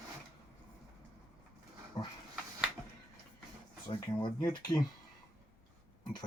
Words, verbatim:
Całkiem ładniutki.